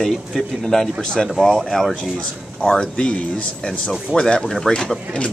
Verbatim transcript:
fifty to ninety percent of all allergies are these, and so for that we're going to break it up into